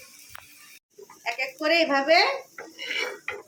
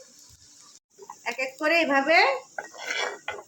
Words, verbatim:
এক এক করে এভাবে